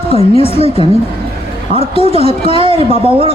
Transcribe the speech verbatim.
कन्यासलं का नाही? अरे तो हात काय रे बाबावर